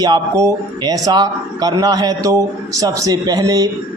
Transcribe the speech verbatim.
आपको ऐसा करना है तो सबसे पहले